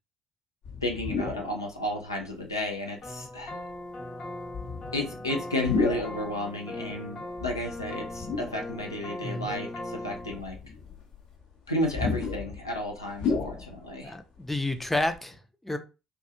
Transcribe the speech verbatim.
thinking about it almost all times of the day, and it's it's it's getting really overwhelming, and like I said, it's affecting my day-to-day life. It's affecting like pretty much everything at all times, unfortunately. Yeah. Do you track your